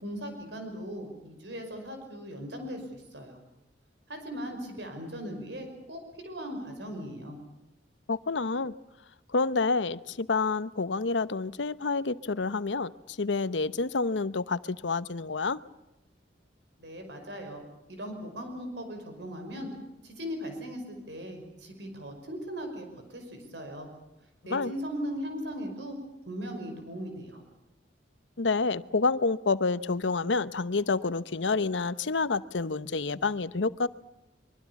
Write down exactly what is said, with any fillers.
공사 기간도 이 주에서 사 주 연장될 수 있어요. 하지만 집의 안전을 위해 꼭 필요한 과정이에요. 그렇구나. 그런데 집안 보강이라든지 파해 기초를 하면 집의 내진 성능도 같이 좋아지는 거야? 네, 맞아요. 이런 보강 공법을 적용하면 지진이 발생했을 때 집이 더 튼튼하게 버틸 수 있어요. 정말? 내진 성능 향상에도 분명히 도움이 돼요. 근데 보강 공법을 적용하면 장기적으로 균열이나 치마 같은 문제 예방에도 효과가